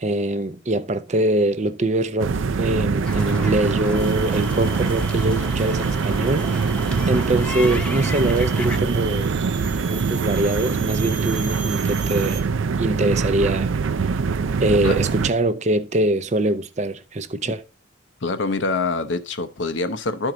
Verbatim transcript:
Em, y aparte lo tuyo es rock en, en inglés, yo el poco rock que yo he escuchado es en español. Entonces, no sé, la verdad es que yo tengo gustos variados. Más bien tú dime como qué te interesaría eh, escuchar o qué te suele gustar escuchar. Claro, mira, de hecho, podríamos ser rock.